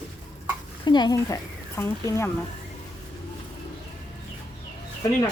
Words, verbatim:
ขึ้นใหญ่แห้งแข็งทั้งกินยำนะตอนนี้นะ